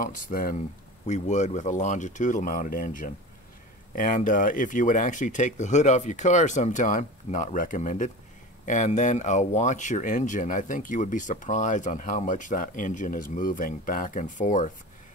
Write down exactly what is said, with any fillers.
than we would with a longitudinal mounted engine. And uh, if you would actually take the hood off your car sometime, not recommended, and then uh, watch your engine, I think you would be surprised on how much that engine is moving back and forth.